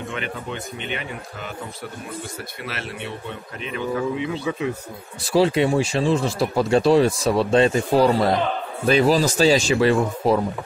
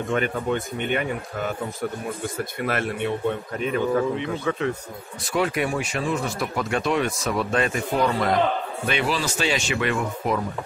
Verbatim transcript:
Говорит Абойс Емельяненко о том, что это может быть стать финальным его боем в карьере. Вот как ему готовиться. Сколько ему еще нужно, чтобы подготовиться вот до этой формы, до его настоящей боевой формы?